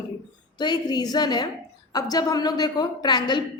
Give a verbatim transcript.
तो एक रीज़न है। अब जब हम लोग देखो ट्रायंगल